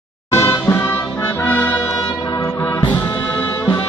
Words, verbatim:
(no speech)